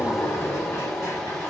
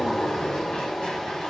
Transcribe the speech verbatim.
(no speech)